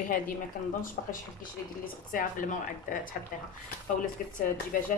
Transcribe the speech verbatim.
هذه ما كنظنش باقي شحال كيشري ديال اللي تغطيها بالماء وعاد تحطيها، فولات كتجيبها